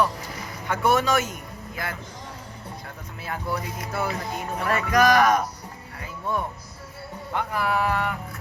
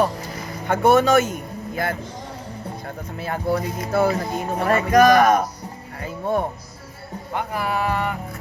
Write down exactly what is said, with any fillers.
Hagonoy. Yan. Shoutout sa may Hagonoy dito. Nagiinom na kami dito. Ay mo. Baka.